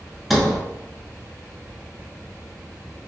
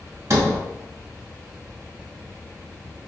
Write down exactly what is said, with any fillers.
(no speech)